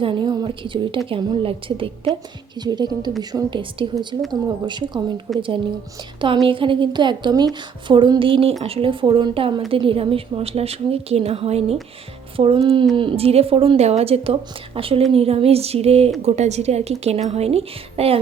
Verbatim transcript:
জানিও আমার খিচুড়িটা কেমন লাগছে দেখতে। খিচুড়িটা কিন্তু ভীষণ টেস্টি হয়েছিল, তোমরা অবশ্যই কমেন্ট করে জানিও। তো আমি এখানে কিন্তু একদমই ফোড়ন দিইনি, আসলে ফোড়নটা আমাদের নিরামিষ মশলার সঙ্গে কেনা হয়নি। ফোড়ন জিরে ফোড়ন দেওয়া যেত, আসলে নিরামিষ জিরে গোটা জিরে আর কি কেনা হয়নি, তাই